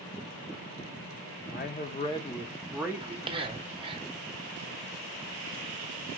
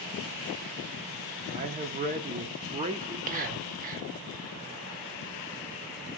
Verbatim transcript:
I have read with great regret